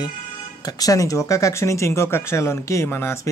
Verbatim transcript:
కక్ష నుంచి ఒక కక్ష నుంచి ఇంకో కక్షలోనికి మన